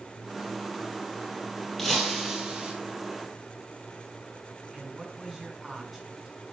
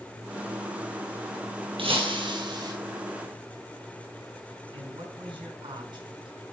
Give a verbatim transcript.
And what was your object?